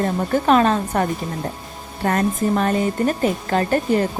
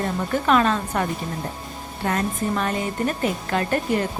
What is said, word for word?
നമുക്ക് കാണാൻ സാധിക്കുന്നുണ്ട്. ട്രാൻസ് ഹിമാലയത്തിന് തെക്കാട്ട് കിഴക്കോട്ട്